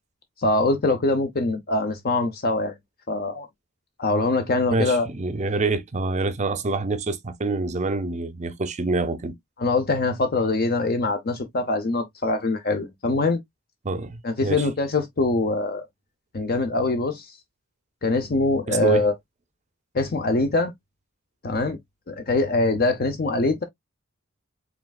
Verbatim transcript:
فقلت لو كده ممكن نبقى نسمعهم سوا يعني، فهقولهم لك يعني لو ماشي، كده. يا ريت اه يا ريت، انا اصلا الواحد نفسه يسمع فيلم من زمان ي- يخش دماغه كده. انا قلت احنا فتره لو جينا ايه ما قعدناش وبتاع، فعايزين نقعد نتفرج على فيلم حلو يعني. فالمهم اه كان في فيلم ماشي. كده شفته، آه، كان جامد قوي. بص كان اسمه اسمه ايه؟ آه اسمه اليتا. تمام. كان- آه، ده كان اسمه اليتا.